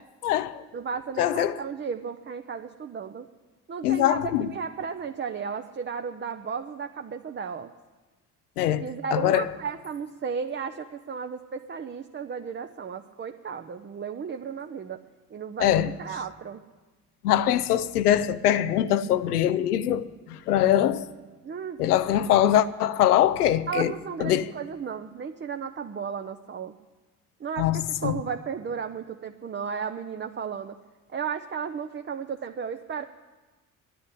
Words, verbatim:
É. Não passa nem questão de vou ficar em casa estudando. Não tem Exatamente. nada que me represente ali. Elas tiraram da voz e da cabeça delas. É. Fizeram Agora... uma peça no C e acham que são as especialistas da direção, as coitadas. Não leu um livro na vida e não vai é. no teatro. Já pensou se tivesse pergunta sobre o livro para elas? Hum. Elas iam falar, falar o quê? Porque... Elas não são grandes coisas, não. Nem tira nota boa lá na sala. Não acho Nossa. que esse povo vai perdurar muito tempo, não. É a menina falando. Eu acho que elas não ficam muito tempo. Eu espero.